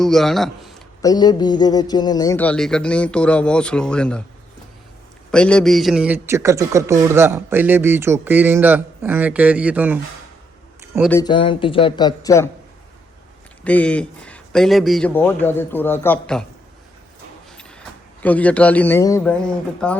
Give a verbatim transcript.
ਹੈ ਨਾ। ਪਹਿਲੇ ਬੀਜ ਦੇ ਵਿੱਚ ਇਹਨੇ ਨਹੀਂ ਟਰਾਲੀ ਕੱਢਣੀ, ਤੋਰਾ ਬਹੁਤ ਸਲੋ ਹੋ ਜਾਂਦਾ। ਪਹਿਲੇ ਬੀਜ ਨਹੀਂ ਚੱਕਰ ਚੁੱਕਰ ਤੋੜਦਾ, ਪਹਿਲੇ ਬੀਜ ਚੁੱਕ ਹੀ ਰਹਿੰਦਾ ਐਵੇਂ ਕਹਿ ਦਈਏ ਤੁਹਾਨੂੰ। ਉਹਦੇ ਚ ਟੀਚਾ ਟੱਚ ਆ ਅਤੇ ਪਹਿਲੇ ਬੀਜ ਬਹੁਤ ਜ਼ਿਆਦਾ ਤੋਰਾ ਘੱਟ ਆ, ਕਿਉਂਕਿ ਜੇ ਟਰਾਲੀ ਨਹੀਂ ਬਹਿਣੀ ਤਾਂ